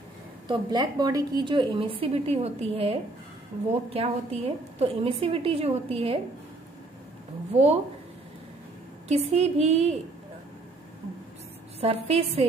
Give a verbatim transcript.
तो black body की जो एमिसिविटी होती है वो क्या होती है? तो एमिसिविटी जो होती है वो किसी भी सरफेस से